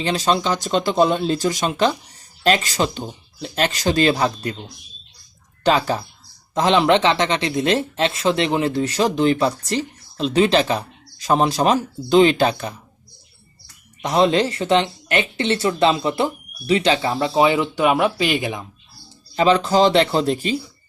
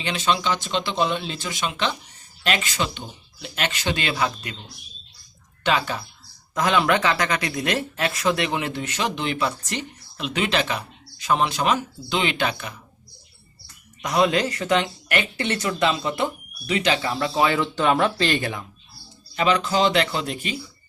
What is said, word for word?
এখানে সংখ্যা হচ্ছে কত, কলম লিচুর সংখ্যা একশত, একশো দিয়ে ভাগ দিব টাকা। তাহলে আমরা কাটাকাটি দিলে একশো দিয়ে গুণে দুইশো, দুই পাচ্ছি, তাহলে দুই টাকা সমান সমান দুই টাকা। তাহলে সুতরাং একটি লিচুর দাম কত, দুই টাকা। আমরা ক এর উত্তর আমরা পেয়ে গেলাম। এবার খ দেখো দেখি,